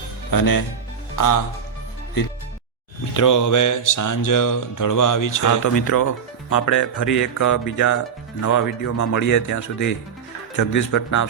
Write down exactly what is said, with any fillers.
અને આ મિત્રો હવે સાંજ ઢળવા આવી છે. હા તો મિત્રો આપણે ફરી એક બીજા નવા વિડીયોમાં મળીએ. ત્યાં સુધી જગદીશ ભટ્ટના